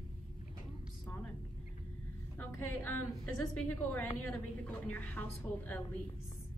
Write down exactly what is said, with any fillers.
Sonic. Okay, um, is this vehicle or any other vehicle in your household a lease?